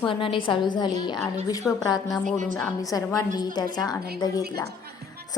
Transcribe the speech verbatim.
वर्णाने चालू झाली आणि विश्व प्रार्थना म्हणून आम्ही सर्वांनी त्याचा आनंद घेतला.